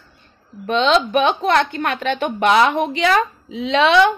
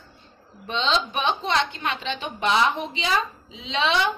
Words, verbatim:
ब ब को आ की मात्रा है तो बा हो गया। ल